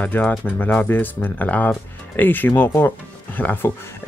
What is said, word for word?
حاجات من ملابس من ألعاب أي شيء موقع العفو